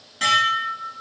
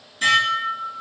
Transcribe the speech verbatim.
(no speech)